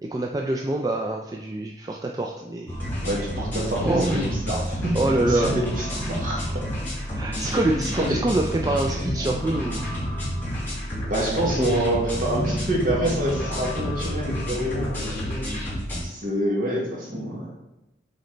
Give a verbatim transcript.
et qu'on n'a pas de logement, bah on fait du porte-à-porte. Mais... Ouais, du porte-à-porte, oh, c'est oh là là. C'est quoi le Discord? Est-ce qu'on doit préparer un speech un peu? Bah je pense qu'on va préparer un petit peu, mais après ça sera un peu naturel. C'est... Ouais, de toute façon...